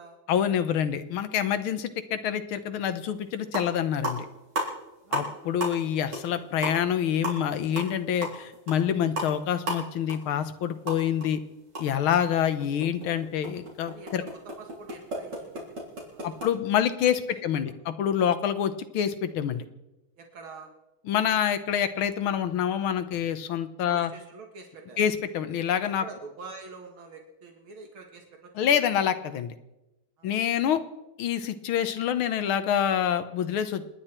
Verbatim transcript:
అవ్వనివ్వరండి. మనకి emergency ticket అని ఇచ్చారు కదండీ! అది చూపించడం చెల్లదన్నారండి. అప్పుడు ఈ అసల ప్రయాణం ఏం మ ఏంటంటే, మళ్ళీ మంచి అవకాశం వచ్చింది. పాస్‌పోర్ట్ పోయింది. ఎలాగా? ఏంటంటే ఇక తిర కొత్త పాస్‌పోర్ట్ ఎట్లా ఎక్కడికెళ్ళి కొత్త అప్పుడు మళ్ళీ కేస్ పెట్టామండి. అప్పుడు లోకల్‌గా వచ్చి కేస్ పెట్టామండి. ఎక్కడ? మన ఇక్కడ ఎక్కడైతే మనం ఉంటున్నామో మనకి సొంత పోలీస్ స్టేషన్‌లో కేస్ పెట్టారు. కేస్ పెట్టామండి. ఇలాగ ఎక్కడ నాకు దుబాయ్‌లో ఉన్న వ్యక్తి మీద ఇక్కడ కేస్ పెట్టొచ్చా? లేదండి. అలా కాదండి. ఆ! నేను ఈ సిట్యుయేషన్‌లో నేను ఇలాగా వదిలేసొ